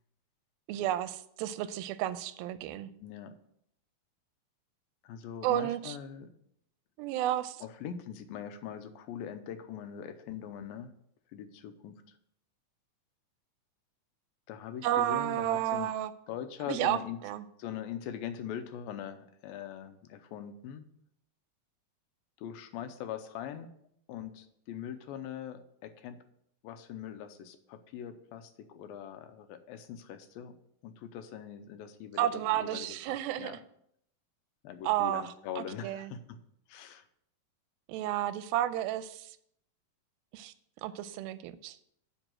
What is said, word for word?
Ja, es das wird sicher ganz schnell gehen. Ja. Also, Und manchmal ja, s auf LinkedIn sieht man ja schon mal so coole Entdeckungen, so Erfindungen, ne, für die Zukunft. Da habe ich gesehen, da hat so 'n Ah, habe Deutscher ich so 'ne auch, int ja. so 'ne intelligente Mülltonne, äh, erfunden. Du schmeißt da was rein und die Mülltonne erkennt, was für 'n Müll das ist, Papier, Plastik oder Re Essensreste und tut das dann in in das jeweilige jeweilige Automatisch. Fach, ja. Na gut, für die ganz Ach, Faulen. okay. Ja, die Frage ist, ob das Sinn ergibt.